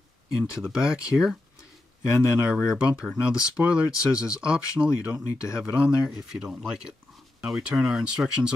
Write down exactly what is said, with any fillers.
into the back here, and then our rear bumper. Now the spoiler, it says, is optional. You don't need to have it on there if you don't like it. Now we turn our instructions